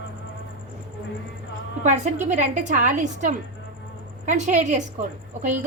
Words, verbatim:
ఈ పర్సన్కి మీరు అంటే చాలా ఇష్టం కానీ షేర్ చేసుకోరు. ఒక